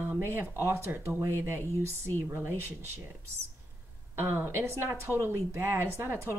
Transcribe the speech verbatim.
um, may have altered the way that you see relationships. Um, and it's not totally bad. It's not a total